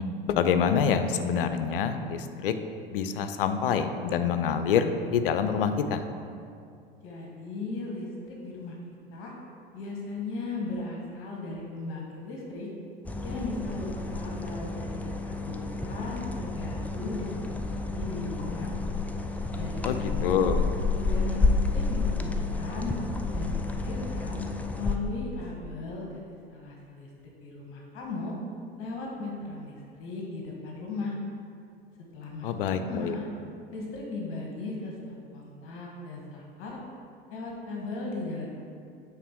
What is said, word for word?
Bagaimana ya sebenarnya listrik bisa sampai dan mengalir di dalam rumah kita? Jadi, listrik di rumah kita biasanya berasal dari pembangkit listrik yang bisa bergerak lewat jaringan aliran tergantung distribusi di lingkungan. Oh Jaringan gitu. aliran listrik dihubungkan dan dialirkan melalui kabel ke instalasi listrik di rumah kamu lewat meteran listrik di depan rumah. Setelah Oh masuk ke baik-baik. rumah, listrik dibagi ke stop kontak dan salver lewat kabel di dalam